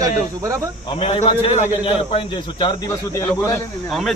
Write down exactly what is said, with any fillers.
બરાબર અમે આવ્યા છે ન્યાય અપાઈને જઈશું ચાર દિવસ સુધી એ લોકો અમે